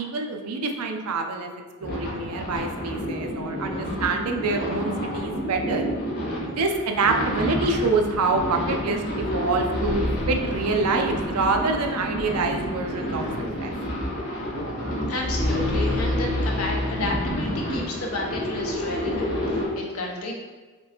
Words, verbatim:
People redefine travel as exploring nearby spaces or understanding their own cities better. This adaptability shows how bucket lists evolve to fit real lives rather than idealized versions of success. Absolutely, and that aba- adaptability keeps the bucket list relevant. It continues